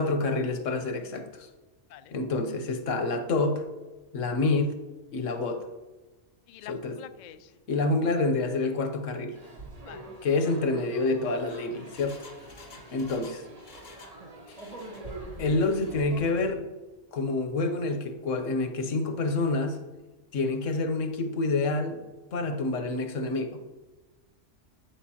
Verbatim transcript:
cuatro carriles para ser exactos. Vale. Entonces está la top, la mid y la bot. ¿Y la jungla qué es? Y la jungla tendría que ser el cuarto carril, vale, que es entre medio de todas las lanes, ¿cierto? Entonces, el LoL se tiene que ver como un juego en el que, en el que cinco personas tienen que hacer un equipo ideal para tumbar el nexo enemigo.